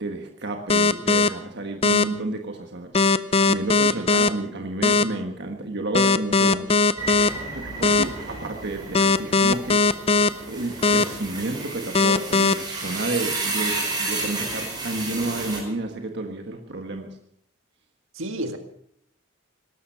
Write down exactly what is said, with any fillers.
de escape, te deja salir un montón de cosas. ¿Sabes? A mí lo personal, a mí, a mí me, me encanta, y yo lo hago como aparte de el crecimiento que te aporta la persona de, de, de, de empezar a lleno de adrenalina, hace que te olvides de los problemas. Sí, exacto.